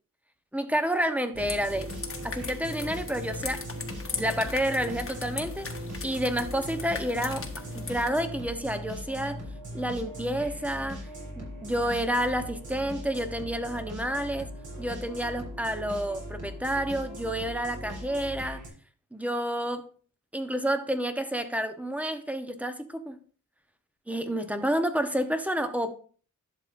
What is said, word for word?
Mi cargo realmente era de asistente veterinario, pero yo hacía la parte de radiología totalmente y demás cositas, y era grado de que yo decía, yo hacía la limpieza, yo era la asistente, yo atendía a los animales, yo atendía a los, a los propietarios, yo era la cajera, yo incluso tenía que sacar muestras y yo estaba así como, "Eh, ¿me están pagando por seis personas o